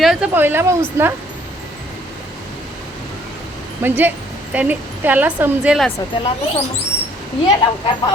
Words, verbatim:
पहिला पाऊस ना, म्हणजे त्यांनी त्याला समजेल असं, त्याला आता समज ये लवकर.